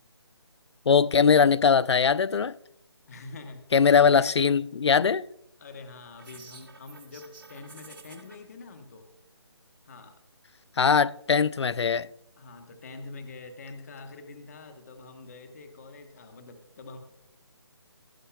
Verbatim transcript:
वो कैमरा निकाला था, याद है तुम्हें? कैमरा वाला सीन याद है? अरे हाँ, अभी हम हम जब टेंथ में थे, टेंथ में ही थे ना हम तो। हाँ। हाँ टेंथ में थे। हाँ तो टेंथ में गए, टेंथ का आखिरी दिन था, तो तब हम गए थे कॉलेज। हाँ मतलब तब हम